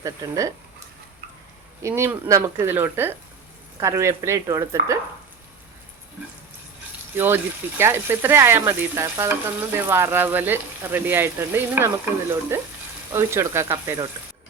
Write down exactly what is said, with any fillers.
എടുത്തിട്ടുണ്ട്. ഇനിയും നമുക്കിതിലോട്ട് കറിവേപ്പില ഇട്ട് കൊടുത്തിട്ട് യോജിപ്പിക്കാം. ഇപ്പം ഇത്ര ആയാൽ മതി കേട്ടോ. അപ്പോൾ അതൊക്കെ ഒന്ന് വറവൽ റെഡി ആയിട്ടുണ്ട്. ഇനി നമുക്കിതിലോട്ട് ഒഴിച്ചു കൊടുക്കാം കപ്പയിലോട്ട്.